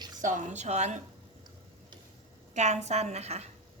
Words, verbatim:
สองช้อนก้านสั้นนะคะ